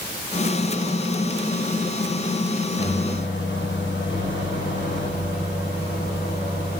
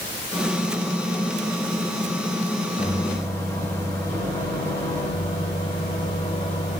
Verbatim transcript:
(no speech)